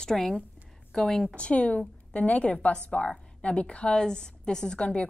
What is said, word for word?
string going to the negative bus bar. Now because this is going to be a